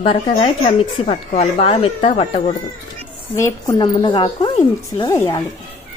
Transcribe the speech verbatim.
బరకగా ఇట్లా మిక్సీ పట్టుకోవాలి, బాగా మెత్తగా పట్టకూడదు. వేపుకున్న మునగాకు ఈ మిక్సీలో వేయాలి.